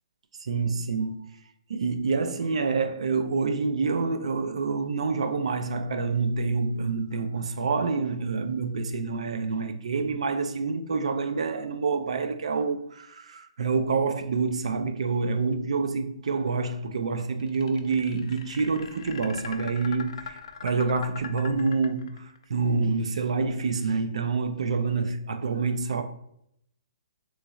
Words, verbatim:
Sim, sim. E, e assim, é, eu, hoje em dia eu, eu, eu não jogo mais, sabe, cara? Eu não tenho, eu não tenho console, eu- meu P C não é, não é game, mas assim, o único que eu jogo ainda é no mobile, que é o, é o Call of Duty, sabe? Que eu, é o único jogo assim, que eu gosto, porque eu gosto sempre de jogo de, de tiro ou de futebol, sabe? Aí, para jogar futebol no, no, no celular é difícil, né? Então, eu tô jogando atualmente só.